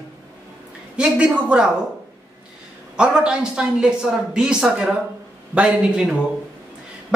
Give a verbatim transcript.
एक दिनको कुरा हो। अल्बर्ट आइन्स्टाइन लेक्चर दिइसकेर बाहिर निक्लिनु हो।